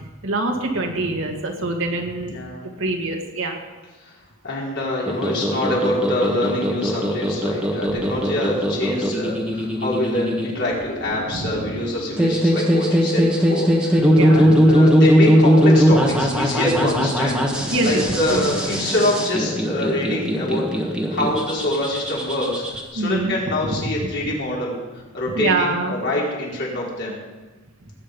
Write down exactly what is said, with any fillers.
The last twenty years or so than in the previous. Yeah. And uh, you know, it's not about uh, learning new subjects, right? Uh, technology have changed uh, how we learn, interact with apps, uh, videos, or simulations like what you said before. Yeah, uh, they make complex topics easier to understand. Like uh, instead of just uh, reading about how the solar system works, student can now see a three D model rotating Yeah. right in front of them.